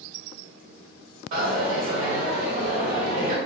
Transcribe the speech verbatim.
(no speech)